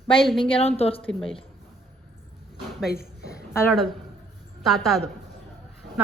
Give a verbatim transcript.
ಬೈಲಿ ನಿಂಗೇನೋ ಒಂದು ತೋರಿಸ್ತೀನಿ ಬೈಲಿ ಬೈಲಿ ಅಲ್ಲಿ ನೋಡೋದು ತಾತ ಅದು